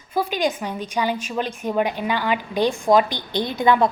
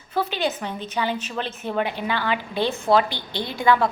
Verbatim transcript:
fifty days mehndi challenge சிவலிக் சிவோட என்ன art day forty eight தான் பார்க்க